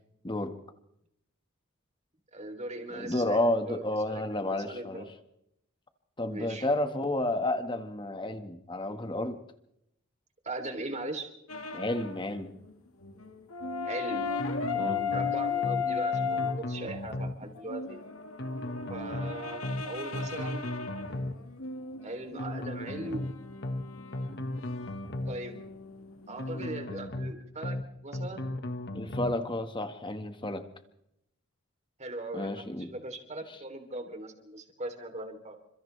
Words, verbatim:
دورك. دوري ما دور لسه اه دور اه انا اسالك اللي طب معلش اسالك دور. معلش. طب ماشي. تعرف هو أقدم علم على وجه الأرض؟ اقدم ايه معلش؟ علم علم علم. انا مم. بتعرف الارض دي بقى عشان ما عملتش اي حاجه لحد دلوقتي، فاقول مثلا علم اقدم علم. طيب اعتقد هي بتبقى في الفلك مثلا. الفلك، اه صح، علم الفلك. حلو قوي، ماشي انا دي. كنت عشان فلك كنت اقول الجبر مثلا، بس كويس انك قلت الفلك.